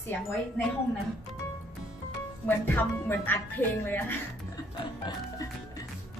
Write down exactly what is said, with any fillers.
เสียงไว้ในห้องนั้นเหมือนทำเหมือนอัดเพลงเลยอะ